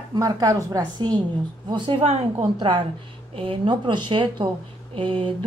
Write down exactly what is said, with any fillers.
marcar os bracinhos, você vai encontrar eh, no projeto eh,